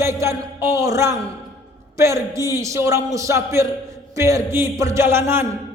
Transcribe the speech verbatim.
bagaikan orang pergi, seorang musafir pergi perjalanan.